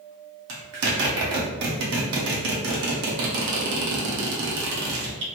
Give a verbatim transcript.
(no speech)